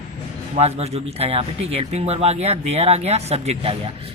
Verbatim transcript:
Was बस जो भी था यहाँ पे, ठीक है। हेल्पिंग वर्ब आ गया, देयर आ गया, सब्जेक्ट आ गया।